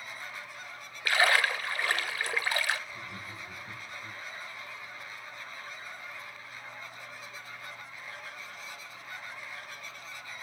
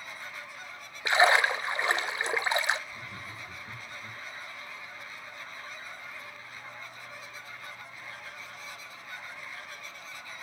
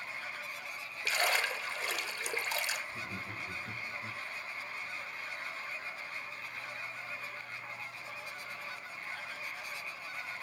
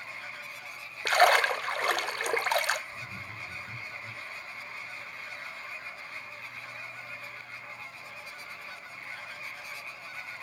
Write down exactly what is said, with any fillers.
(no speech)